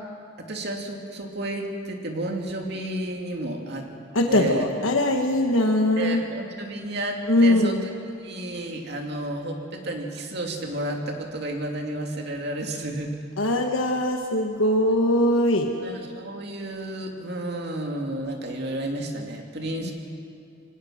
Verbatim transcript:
私は そ, そこへ行っててボンジョビにもあってあったの。あらいいな。ボンジョビにあって、うん、その時にあのほっぺたにキスをしてもらったことがいまだに忘れられず。あらすごい。そういう、うん、なんかいろいろありましたね。プリンス